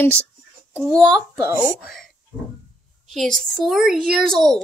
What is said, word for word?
name's Guapo. He is four years old.